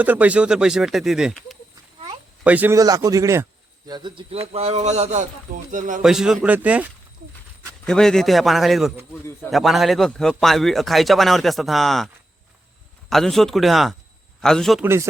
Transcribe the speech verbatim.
तर पैसे उचल, पैसे भेटतात तिथे. पैसे मी तो दाखवू तिकडे. चिखलात पाय बाबा जातात. पैसे शोध कुठे ते. हे बघ तिथे ह्या पानाखाली बघ, या पानाखाली बघ, खायच्या पानावरती असतात. हा अजून शोध कुठे. हा अजून शोध कुठे.